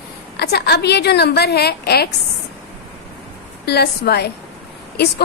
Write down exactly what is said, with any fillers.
अच्छा, अब ये जो नंबर है x प्लस वाई, इसको